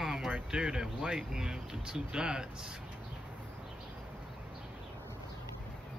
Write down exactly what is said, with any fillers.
Right there, that white one with the two dots.